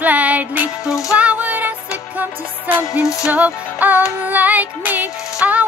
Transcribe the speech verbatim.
blindly, but why would I succumb to something so unlike me? I